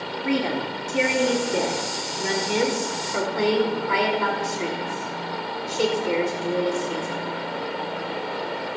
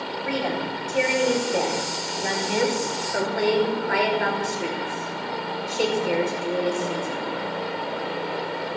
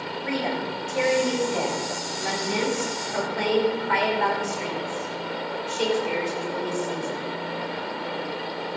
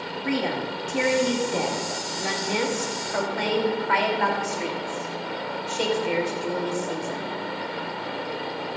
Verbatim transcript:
Freedom, tyranny is dead. Young hymns, proclaim, cry it about the streets. Shakespeare's Julius Caesar.